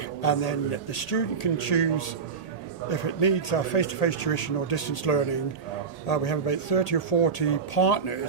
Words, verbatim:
And then the student can choose if it needs our face-to-face tuition or distance learning. Uh, we have about thirty or forty partners